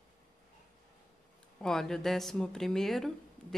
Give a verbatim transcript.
Olha, o décimo primeiro,